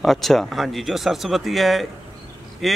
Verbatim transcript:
अच्छा हाँ जी, जो सरस्वती है